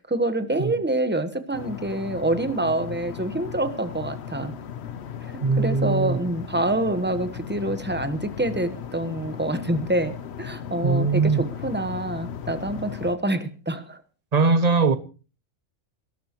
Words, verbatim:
그거를 매일매일 연습하는 게 어린 마음에 좀 힘들었던 것 같아. 그래서 음. 음 바흐 음악을 그 뒤로 잘 안 듣게 됐던 것 같은데 어 되게 음. 좋구나. 나도 한번 들어 봐야겠다. 바하가